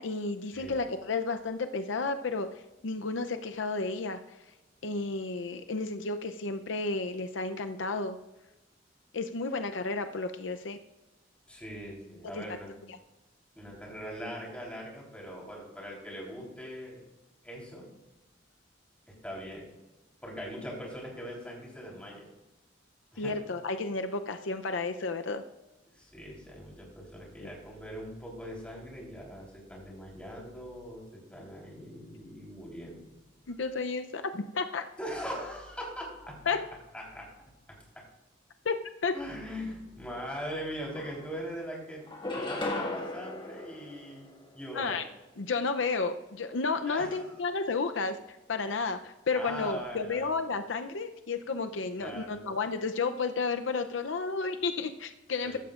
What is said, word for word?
y dicen que Sí. la carrera es bastante pesada, pero ninguno se ha quejado de ella, eh, en el sentido que siempre les ha encantado. Es muy buena carrera, por lo que yo sé. Sí, sí. A ver, Satisfactoria. una carrera larga, larga, pero bueno, para el que le guste eso, está bien. Porque hay muchas personas que ven sangre y se desmayan. Cierto, hay que tener vocación para eso, ¿verdad? Sí, sí, hay muchas personas que ya con ver un poco de sangre ya se están desmayando, se están ahí muriendo. Yo soy esa. Madre mía, o sea que tú eres de la que toma sangre y Ay, llora. yo no veo, yo, no, no le tengo miedo a las agujas, para nada, pero cuando Ah, yo veo bueno, la sangre y es como que no, no, no claro. aguanto, entonces yo vuelto a ver para otro lado y que la